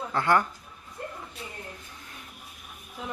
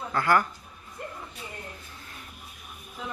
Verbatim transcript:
Ajá.